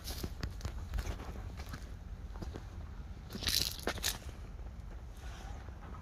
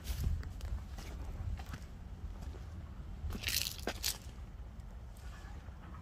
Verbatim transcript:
(no speech)